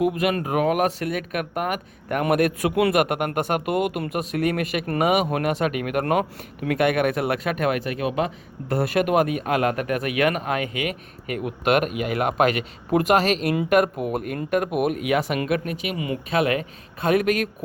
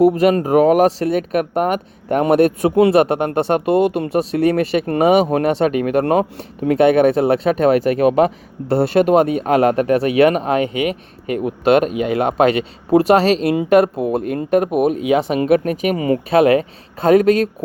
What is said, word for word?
खूप जण ड्रॉला सिलेक्ट करतात, त्यामध्ये चुकून जातात आणि तसा तो तुमचा सिली मिस्टेक न होण्यासाठी मित्रांनो तुम्ही काय करायचं, लक्षात ठेवायचं आहे की बाबा दहशतवादी आला तर त्याचं एन आय हे हे उत्तर यायला पाहिजे. पुढचं आहे इंटरपोल. इंटरपोल या संघटनेचे मुख्यालय खालीलपैकी